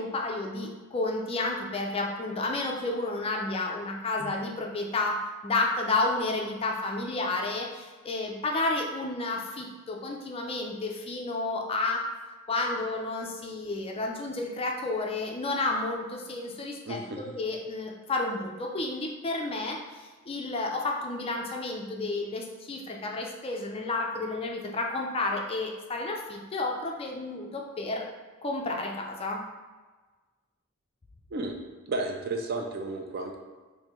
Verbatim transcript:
un paio di conti, anche perché appunto a meno che uno non abbia una casa di proprietà data da un'eredità familiare, eh, pagare un affitto continuamente fino a quando non si raggiunge il creatore non ha molto senso rispetto Mh-mh. che mh, fare un mutuo. Quindi per me il- ho fatto un bilanciamento delle cifre che avrei speso nell'arco della mia vita tra comprare e stare in affitto e ho propenduto per comprare casa. Mh, beh interessante comunque.